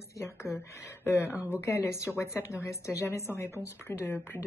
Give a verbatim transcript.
C'est-à-dire que euh, un vocal sur WhatsApp ne reste jamais sans réponse plus de plus de